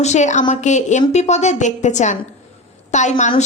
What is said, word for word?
মানুষে আমাকে এমপি পদে দেখতে চান, তাই মানুষ